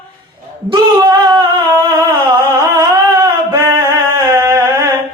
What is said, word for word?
दुआ